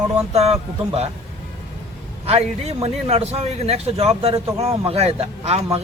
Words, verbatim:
ನೋಡುವಂತ ಕುಟುಂಬ ಆ ಇಡೀ ಮನಿ ನಡೆಸೋ ಈಗ ನೆಕ್ಸ್ಟ್ ಜವಾಬ್ದಾರಿ ತಗೊಳ್ಳೋ ಮಗ ಇದ್ದ. ಆ ಮಗ